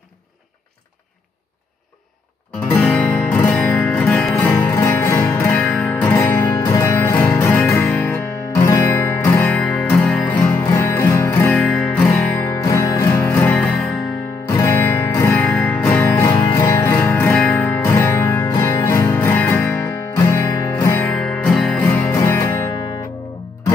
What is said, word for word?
(no speech)